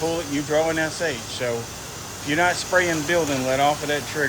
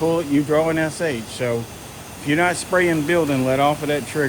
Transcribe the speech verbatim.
pull it, you draw an S H. So if you're not spraying building, let off of that trigger.